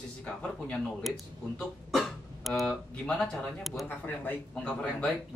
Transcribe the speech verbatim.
Sisi cover punya knowledge untuk uh, gimana caranya buat cover yang baik, mengcover yang baik.